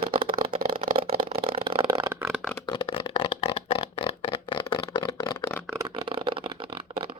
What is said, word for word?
(no speech)